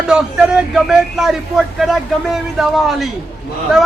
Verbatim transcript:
ડોક્ટરે ગમે એટલા રિપોર્ટ કર્યા, ગમે એવી દવા આલી,